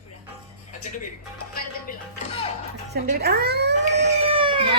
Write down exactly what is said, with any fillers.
അച്ഛന്റെ പേര് ആ